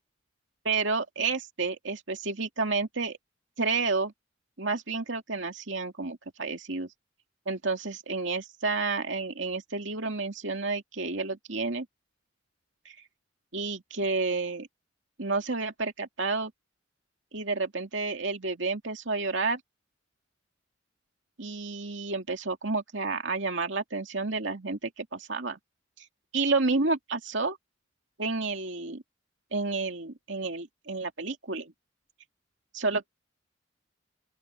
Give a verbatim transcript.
pero este específicamente creo, más bien creo que nacían como que fallecidos. Entonces, en esta, en, en este libro menciona de que ella lo tiene y que no se había percatado y de repente el bebé empezó a llorar y empezó como que a, a llamar la atención de la gente que pasaba. Y lo mismo pasó en el, en el, en el, en la película. Solo